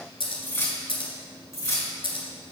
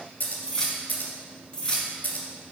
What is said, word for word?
(no speech)